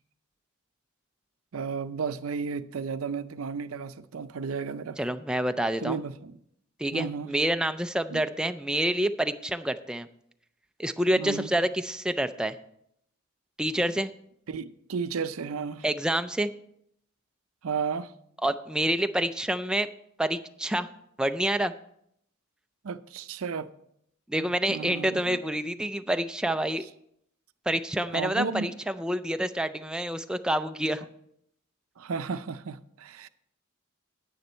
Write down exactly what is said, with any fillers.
अ, बस भाई इतना ज्यादा मैं दिमाग नहीं लगा सकता हूँ, फट जाएगा मेरा। चलो मैं बता देता तुम ही हूँ। बस। ठीक है, हाँ हाँ। मेरे नाम से सब डरते हैं, मेरे लिए परिश्रम करते हैं। स्कूली बच्चा सबसे हम्म। ज्यादा किससे डरता है? टीचर से, टी, टीचर से, हाँ। एग्जाम से, हाँ। और मेरे लिए परिश्रम में परीक्षा वर्ड नहीं आ रहा। अच्छा। देखो मैंने हिंट तुम्हें पूरी दी थी कि परीक्षा भाई, परिश्रम, मैंने हाँ पता वो। परीक्षा बोल दिया था स्टार्टिंग में, मैंने उसको काबू किया। हाँ।